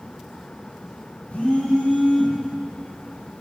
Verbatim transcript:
(no speech)